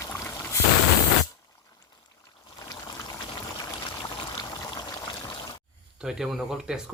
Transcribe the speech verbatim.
তো এতিয়া মই নকল টেষ্ট